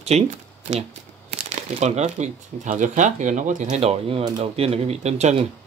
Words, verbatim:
chính nha. Thì còn các vị thảo dược khác thì nó có thể thay đổi, nhưng mà đầu tiên là cái vị tâm trân này.